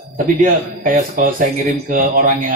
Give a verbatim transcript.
Tapi dia kayak kalau saya ngirim ke orang yang